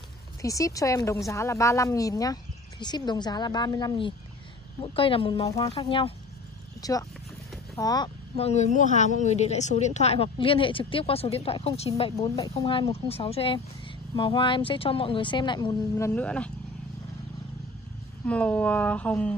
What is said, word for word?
Thì ship cho em đồng giá là ba mươi lăm nghìn nhá. Thì ship đồng giá là ba mươi lăm nghìn. Mỗi cây là một màu hoa khác nhau. Được chưa? Đó, mọi người mua hàng mọi người để lại số điện thoại hoặc liên hệ trực tiếp qua số điện thoại không chín bảy bốn bảy không hai một không sáu cho em. Màu hoa em sẽ cho mọi người xem lại một lần nữa này. Màu hồng